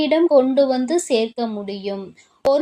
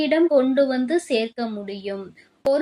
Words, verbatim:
இடம் கொண்டு வந்து சேர்க்க முடியும்.